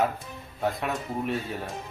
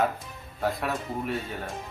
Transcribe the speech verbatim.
আর তাছাড়া পুরুলিয়া জেলা